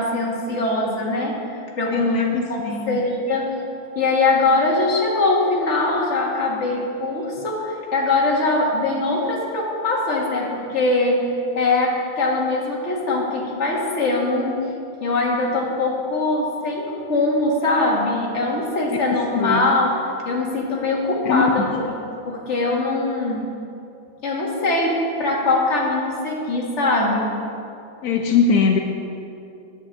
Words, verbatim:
assim, ansiosa, né, pra eu Eu lembro como sim. seria. E aí agora já chegou o final, já acabei o curso, e agora já vem outras preocupações, né, porque é aquela mesma questão, o que que vai ser? Eu não eu ainda tô um pouco sem rumo, sabe? Eu não sei se é Sim, sim. normal, eu me sinto meio culpada por isso, porque eu não eu não sei pra qual caminho seguir, sabe? Eu te entendo.